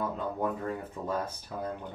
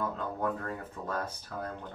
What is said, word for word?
And I'm wondering if the last time when